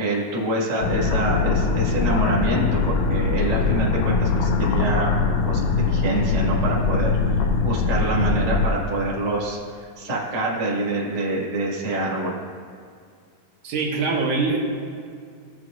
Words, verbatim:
eh, tuvo esa, esa, ese enamoramiento, porque él al final de cuentas pues quería pues, inteligencia, ¿no? Para poder buscar la manera para poderlos sacar de ahí, de, de, de ese árbol. Sí, claro, él